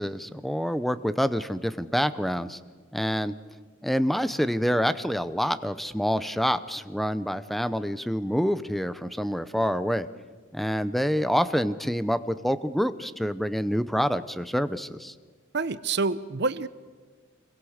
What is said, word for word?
this or work with others from different backgrounds. And in my city, there are actually a lot of small shops run by families who moved here from somewhere far away. And they often team up with local groups to bring in new products or services. Right. So what you're